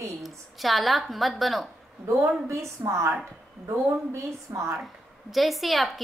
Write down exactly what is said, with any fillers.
Please. चालाक मत बनो. Don't be smart. Don't be smart. जैसी आपकी